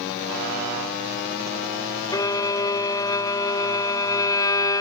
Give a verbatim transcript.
(no speech)